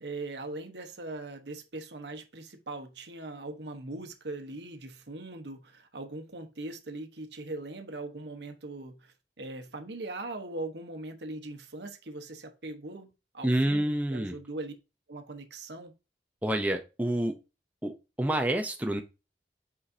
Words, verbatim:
Eh, além dessa desse personagem principal, tinha alguma música ali de fundo, algum contexto ali que te relembra algum momento, eh, familiar ou algum momento ali de infância que você se apegou ao filme, que Hum. ajudou ali uma conexão? Olha, o o o Maestro